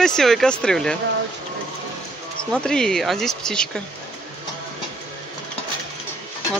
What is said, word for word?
Красивая кастрюля. Да, очень красивая. Смотри, а здесь птичка.